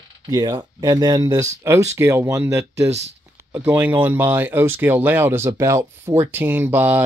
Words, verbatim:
Yeah, and then this O-scale one that is going on my O-scale layout is about fourteen by